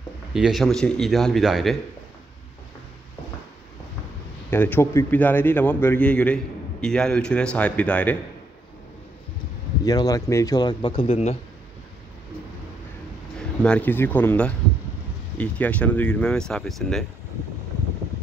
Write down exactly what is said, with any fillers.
Yaşam için ideal bir daire. Yani çok büyük bir daire değil ama bölgeye göre ideal ölçülere sahip bir daire. Yer olarak, mevki olarak bakıldığında merkezi konumda, ihtiyaçlarınızı yürüme mesafesinde,